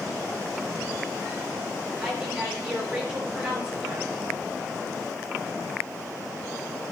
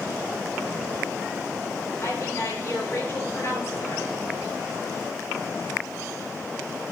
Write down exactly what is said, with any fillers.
I mean, I hear Rachel pronounce it right.